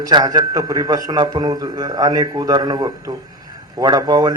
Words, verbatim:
चहाच्या टपरीपासून आपण अनेक उदाहरणं बघतो. वडापाव